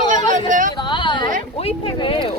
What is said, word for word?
오이팩을